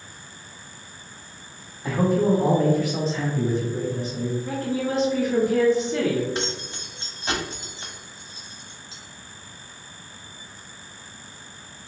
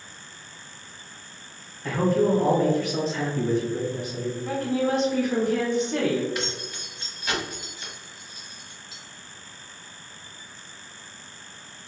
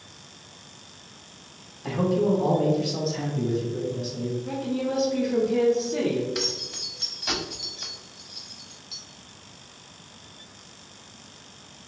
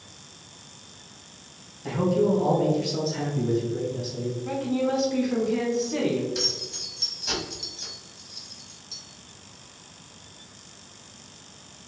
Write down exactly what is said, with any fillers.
I hope you will all make yourselves happy with your greatness and your... Reckon you must be from Kansas City.